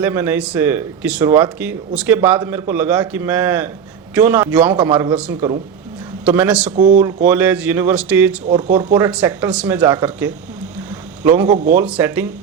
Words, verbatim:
मैंने इसकी शुरुआत की। उसके बाद मेरे को लगा कि मैं क्यों ना युवाओं का मार्गदर्शन करूं, तो मैंने स्कूल, कॉलेज, यूनिवर्सिटीज़ और कॉरपोरेट सेक्टर्स में जा कर के लोगों को गोल सेटिंग